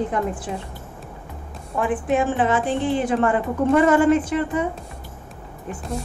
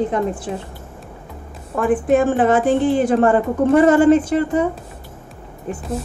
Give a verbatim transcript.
का मिक्सचर, और इस पर हम लगा देंगे ये जो हमारा कुकुम्बर वाला मिक्सचर था इसको।